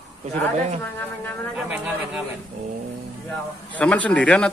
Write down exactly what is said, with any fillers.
Ke Surabaya? Cuma ngamen-ngamen aja. Ngamen-ngamen. Oh. Saman sendirian atau